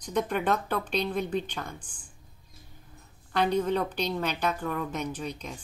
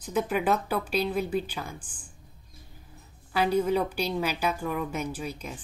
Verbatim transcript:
So the product obtained will be trans, and you will obtain meta-chlorobenzoic acid.